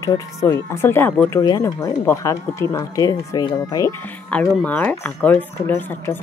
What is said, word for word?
হুঁচৰি আচলতে আবতৰীয়া নহয় বহাগ গুটি মাহটোৱে হুঁচৰি গাব পাৰি আৰু মাৰ আগৰ স্কুলৰ ছাত্ৰ